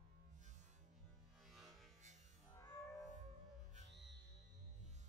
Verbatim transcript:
(no speech)